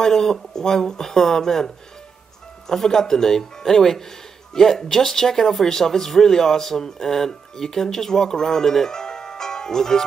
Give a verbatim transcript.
I don't, why, oh man, I forgot the name. Anyway, yeah, just check it out for yourself. It's really awesome, and you can just walk around in it with this